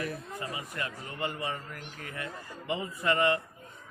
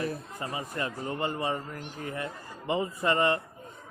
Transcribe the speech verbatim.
समस्या global warming की है, बहुत सारा